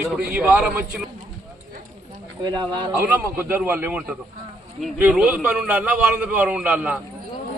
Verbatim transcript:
ఇప్పుడు ఈ వారం వచ్చిన అవునమ్మా కొద్దారు వాళ్ళు ఏమంటారు మీరు రోజు పని ఉండాలన్నా వారం తప్పి వారం ఉండాలన్నా